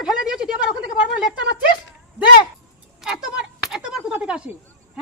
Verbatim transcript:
ফেলে দিয়েছি, তুই আবার ওখান থেকে বারবার লেকচার মারছিস। দে, এতবার এতবার কোথা থেকে আসে?